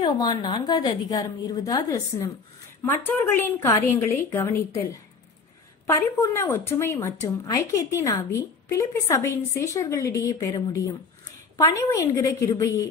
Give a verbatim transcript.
யோவான் நான்காவது அதிகாரம் இருபதாவது வசனம். மற்றவர்களின் காரியங்களை கவனித்தல். பரிபூர்ண ஒற்றுமை மற்றும் ஐக்கியத்தின் ஆவி பிலிப்பி சபையின் சீஷர்களிடையே பெற முடியும். பணிவு என்கிற கிருபையை